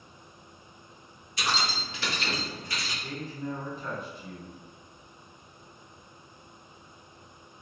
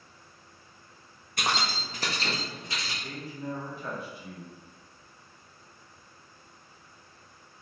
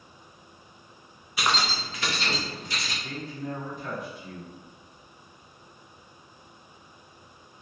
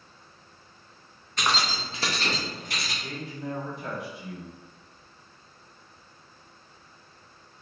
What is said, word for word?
Age never touched you.